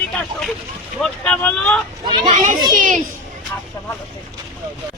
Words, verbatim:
ভোটটা বলো শেষ। আচ্ছা ভালো।